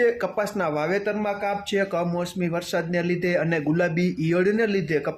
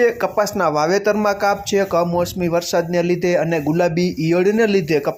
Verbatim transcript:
કપાસના વાવેતરમાં કાપ છે. કમોસમી વરસાદને લીધે અને ગુલાબી ઈયળને લીધે